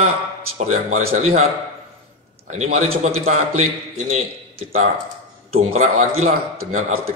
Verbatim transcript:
seperti yang kemarin saya lihat. Nah, ini mari coba kita klik ini, kita dongkrak lagi lah dengan artikel